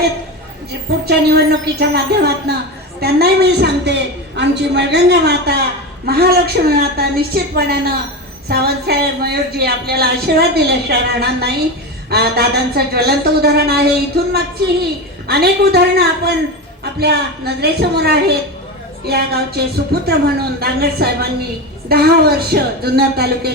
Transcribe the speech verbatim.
पुढच्या निवडणुकीच्या माध्यमातून त्यांनाही मी सांगते, आमची मळगंगा माता महालक्ष्मी माता निश्चितपणानं सावंतसाहेब मयूरजी आपल्याला आशीर्वाद दिल्याशिवाय राहणार नाही. दादांचं ज्वलंत उदाहरण आहे. इथून मागचीही अनेक उदाहरणं आपण आपल्या नजरेसमोर आहेत. या गावचे सुपुत्र म्हणून दांगड साहेबांनी दहा वर्ष जुन्नर तालुक्यात